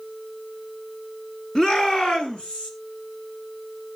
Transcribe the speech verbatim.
Loose!